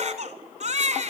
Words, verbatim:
(no speech)